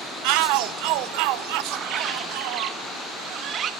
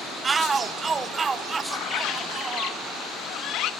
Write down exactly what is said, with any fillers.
Ow! Ow! Ow! Ow!